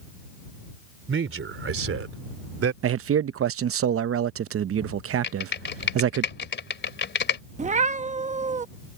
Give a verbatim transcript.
Major, I said. That I had feared to question Solar relative to the beautiful captive, as I could...